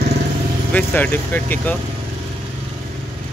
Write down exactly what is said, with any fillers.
with certificate kicker.